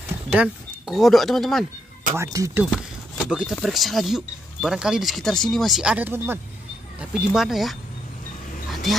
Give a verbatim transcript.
dan kodok teman-teman. Wadidaw, coba kita periksa lagi yuk. Barangkali di sekitar sini masih ada teman-teman. Tapi di mana ya? Hati-hati.